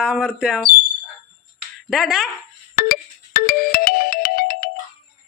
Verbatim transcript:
സാമർത്ഥ്യം ഡാ